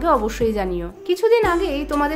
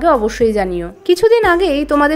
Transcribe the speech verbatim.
অবশ্যই জানিও। কিছুদিন আগেই তোমাদের